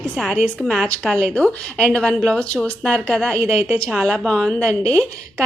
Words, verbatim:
శారీస్కి మ్యాచ్ కాలేదు. And one blouse చూస్తున్నారు కదా, ఇదైతే చాలా బాగుందండి.